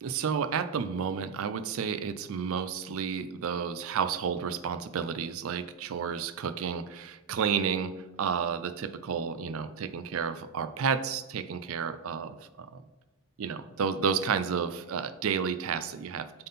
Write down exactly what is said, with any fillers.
So at the moment, I would say it's mostly those household responsibilities like chores, cooking, cleaning, uh, the typical, you know, taking care of our pets, taking care of, uh, you know, those those kinds of uh, daily tasks that you have